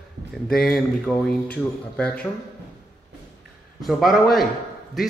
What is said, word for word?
And then we go into a bedroom. So by the way, this